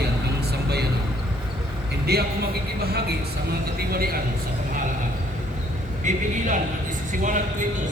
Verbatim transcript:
ng sambayanan. Hindi ako makikibahagi sa mga katiwalian sa pamahalaan. Pipigilan at isisiwalat ko ito